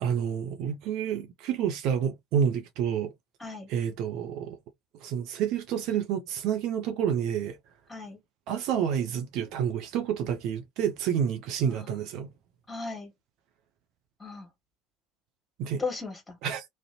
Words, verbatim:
あの、僕、苦労したもものでいくと、はい。えっと、そのセリフとセリフのつなぎのところに、はい。アザワイズっていう単語を一言だけ言って次に行くシーンがあったんあですよ。あ、はい。ああ。どで、うしました？